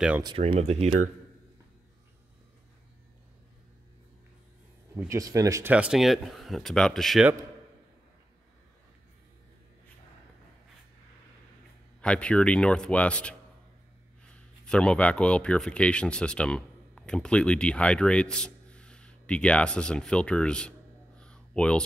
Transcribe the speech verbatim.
downstream of the heater. We just finished testing it. It's about to ship. High Purity Northwest Thermovac oil purification system. Completely dehydrates, degasses, and filters oils